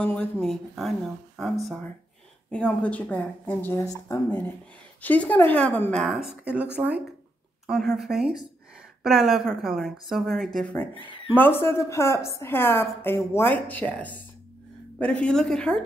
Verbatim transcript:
with me. I know. I'm sorry. We're going to put you back in just a minute. She's going to have a mask, it looks like, on her face. But I love her coloring. So very different. Most of the pups have a white chest. But if you look at her